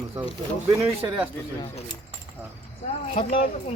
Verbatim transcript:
Beneficiary असतो.